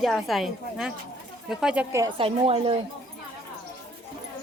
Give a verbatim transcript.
อย่าใส่นะเดี๋ยวค่อยจะแกะใส่มวยเลย